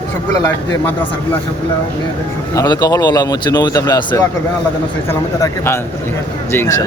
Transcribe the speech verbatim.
সবগুলো লাইফ যে মাদ্রাসাগুলো সবগুলো মেয়েদের আমাদের কপাল বলা হচ্ছে নবীতে আপনি আছেন দোয়া করবেন আল্লাহ যেন সহি সালামতে রাখে জি ইনশাআল্লাহ।